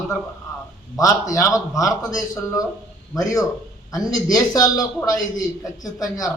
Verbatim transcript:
భారత యావత్ భారతదేశంలో మరియు అన్ని దేశాల్లో కూడా ఇది ఖచ్చితంగా